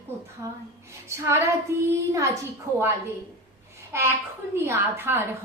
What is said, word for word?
কোথায় সারাদিন আজি খোয়ালে, এখনই আধার